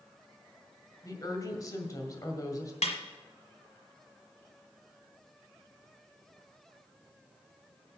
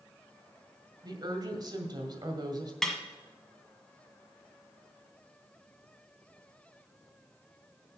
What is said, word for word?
The urgent symptoms are those of